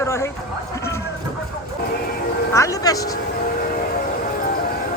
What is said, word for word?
Rohit all the best.